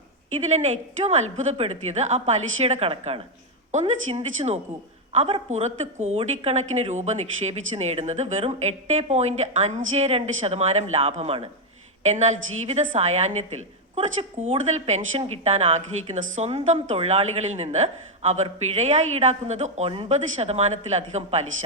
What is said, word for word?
ഇതിലെന്നെ ഏറ്റവും അത്ഭുതപ്പെടുത്തിയത് ആ പലിശയുടെ കണക്കാണ്. ഒന്ന് ചിന്തിച്ചു നോക്കൂ, അവർ പുറത്ത് കോടിക്കണക്കിന് രൂപ നിക്ഷേപിച്ച് നേടുന്നത് വെറും എട്ട് പോയിന്റ് അഞ്ച് രണ്ട് ശതമാനം ലാഭമാണ്. എന്നാൽ ജീവിത സായാഹ്നത്തിൽ കുറച്ച് കൂടുതൽ പെൻഷൻ കിട്ടാൻ ആഗ്രഹിക്കുന്ന സ്വന്തം തൊഴിലാളികളിൽ നിന്ന് അവർ പിഴയായി ഈടാക്കുന്നത് ഒൻപത് ശതമാനത്തിലധികം പലിശ.